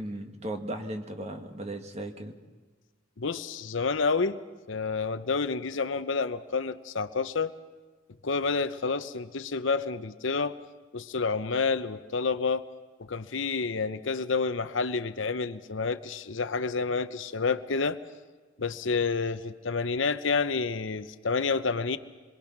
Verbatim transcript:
مم، توضح لي انت بقى بدأ ازاي كده؟ بص، زمان قوي. آه، الدوري الإنجليزي عموما بدأ من القرن التسعتاشر. الكورة بدأت خلاص تنتشر بقى في إنجلترا وسط العمال والطلبة. وكان في يعني كذا دوري محلي بيتعمل في مراكز زي حاجة زي مراكز شباب كده. بس آه، في الثمانينات يعني في ثمانية وثمانين